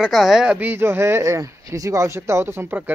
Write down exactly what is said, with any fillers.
का है। अभी जो है किसी को आवश्यकता हो तो संपर्क कर